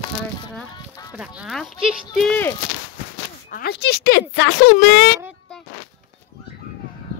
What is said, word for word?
Хараа. Бүр алж штэ. Алж штэ залуу мэн.